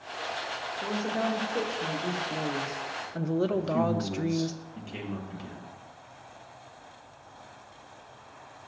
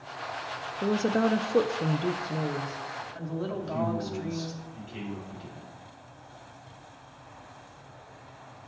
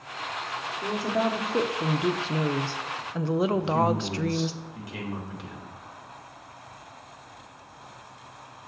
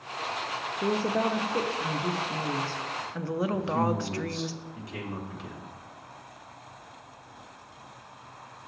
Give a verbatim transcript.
It was about a foot from Duke's nose, and the little A few dog's moments dreams. he came up again.